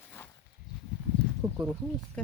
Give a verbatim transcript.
Кукурузка.